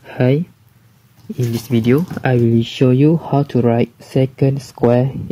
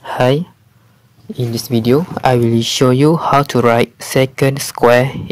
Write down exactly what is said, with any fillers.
Hi, in this video I will show you how to write secant square